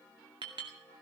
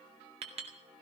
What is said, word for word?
(no speech)